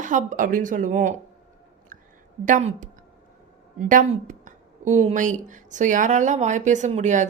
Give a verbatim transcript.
Hub அப்படின்னு சொல்லுவோம். Dump dump ஊமை. ஸோ யாரெல்லாம் வாய் பேச முடியாது